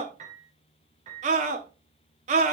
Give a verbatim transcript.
Ah!